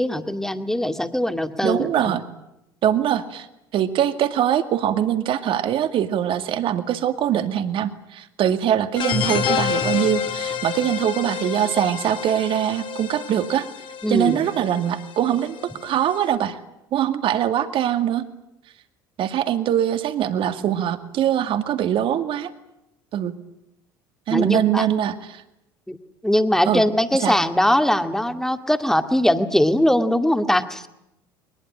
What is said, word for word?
họ kinh doanh với lại Sở Kế hoạch Đầu tư. Đúng rồi, đúng rồi. Thì cái cái thuế của hộ kinh doanh cá thể á, thì thường là sẽ là một cái số cố định hàng năm, tùy theo là cái doanh thu của bà là bao nhiêu. Mà cái doanh thu của bà thì do sàn sao kê ra cung cấp được á, cho ừ. nên nó rất là rành mạch, cũng không đến mức khó quá đâu bà, cũng không phải là quá cao nữa. Đại khái em tôi xác nhận là phù hợp chứ không có bị lố quá. Ừ. À, nên, nhưng mà, nên là nhưng mà ở ừ, trên mấy cái sao? sàn đó là nó nó kết hợp với vận chuyển luôn đúng không ta?